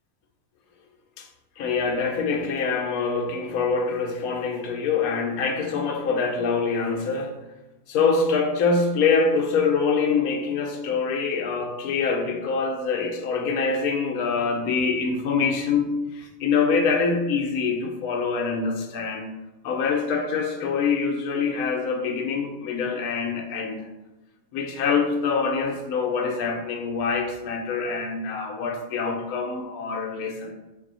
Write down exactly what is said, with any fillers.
Uh, Yeah, definitely. I'm uh, looking forward to responding to you, and thank you so much for that lovely answer. So, structures play a crucial role in making a story uh, clear because uh, it's organizing uh, the information in a way that is easy to follow and understand. A well structured story usually has a beginning, middle, and end, which helps the audience know what is happening, why it's matter, and uh, what's the outcome or lesson.